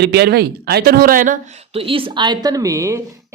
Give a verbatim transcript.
प्यारे भाई आयतन हो रहा है ना। तो इस आयतन में